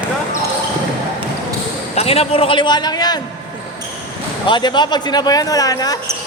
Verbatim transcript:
Tangina, puro kaliwa lang yan. O, diba? Pag sinabayan, wala na.